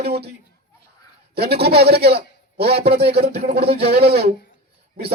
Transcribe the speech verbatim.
होती. त्यांनी खूप आग्रह केला, बाबा आपण आता एखाद्या ठिकाणी कुठेतरी जेवायला जाऊ.